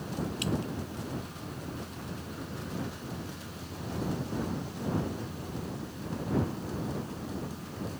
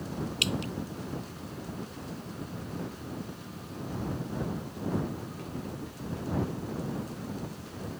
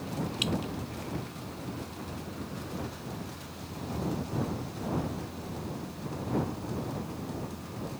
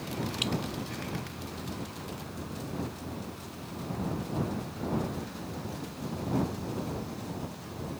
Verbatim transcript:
(no speech)